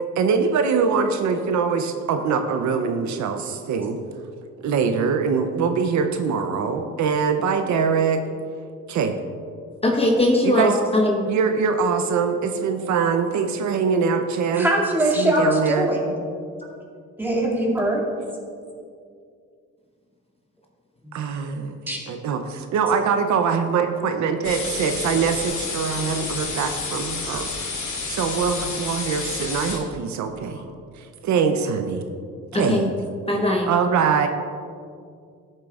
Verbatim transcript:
And anybody who wants to know, you can always open up a room in Michelle's thing later, and we'll be here tomorrow. And bye, Derek. Okay. Okay, thanks you, you guys. All. You're you're awesome. It's been fun. Thanks for hanging out, Chad. How's Michelle doing? Yeah, have you heard? Um, no, no, I gotta go. I have my appointment at six. I messaged her. I haven't heard back from her. So we'll, we'll hear soon. I hope he's okay. Thanks, honey. Okay. Okay. Bye-bye. All right.